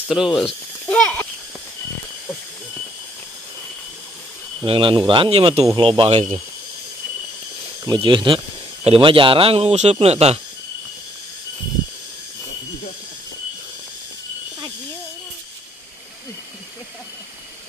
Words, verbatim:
terus. Dengan nanuran ya mah tuh loba itu. Mejeuna kadi mah jarang nu useupna tah.